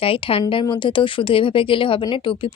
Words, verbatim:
তাই ঠান্ডার মধ্যে তো শুধু এভাবে গেলে হবে না, টুপি